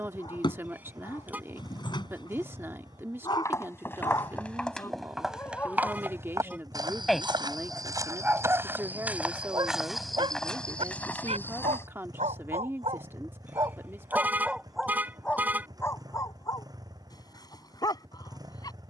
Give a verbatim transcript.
Not indeed so much latterly, but this night the mystery began to darken and unfold. There was no mitigation of the rudeness and late estimate, but Sir Harry was so engrossed and elated as to seem hardly conscious of any existence but Miss